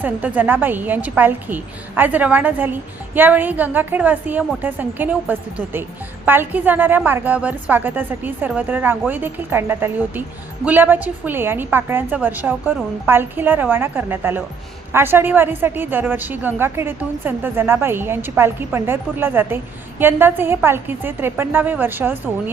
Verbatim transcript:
संत जनाबाई यांची पालखी आज रवाना झाली। यावेळी गंगाखेडवासीय मोठ्या संख्येने उपस्थित होते। पालखी जाणाऱ्या मार्गावर स्वागतासाठी सर्वत्र रांगोळी देखील काढण्यात आली होती। गुलाबाची फुले आणि पाकळ्यांचा वर्षाव करून पालखीला रवाना करण्यात आलं। आषाढी वारीसाठी दरवर्षी गंगाखेडतून संत जनाबाई यांची पालखी पंढरपूरला जाते। यंदाचे हे पालखीचे त्रेपन्नावे वर्ष असून